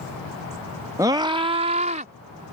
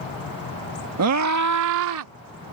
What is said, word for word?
Ah!